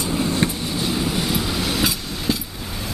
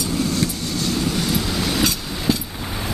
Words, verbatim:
(no speech)